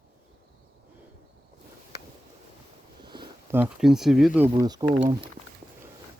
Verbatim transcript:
Так, в кінці відео обов'язково вам